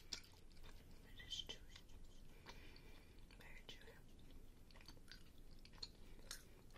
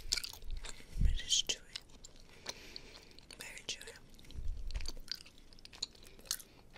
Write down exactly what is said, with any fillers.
It is chewy. Very chewy.